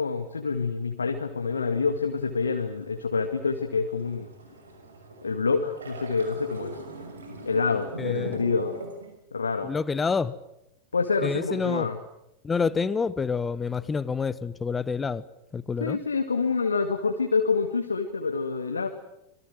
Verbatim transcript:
siempre mis, mis parejas cuando iban a video siempre se pedían el, el chocolatito ese que es como un, el bloque, no sé qué, no sé qué puede. Helado, eh, sentido, raro. ¿Bloque helado? Puede ser. Eh, ese no, no lo tengo, pero me imagino cómo es un chocolate helado, calculo, ¿no? Sí, sí, es como un alfajorcito, es como un tuyo, ¿viste? Pero de helado.